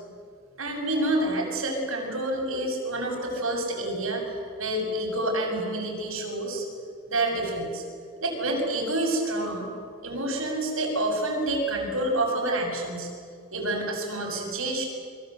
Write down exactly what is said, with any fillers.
And we know that self control is one of the first area where ego and humility shows their difference. Like when ego is strong, emotions they often take control of our actions. Even a small situation